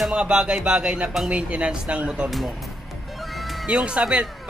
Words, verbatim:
mga bagay-bagay na pang maintenance ng motor mo. Yung sa belt,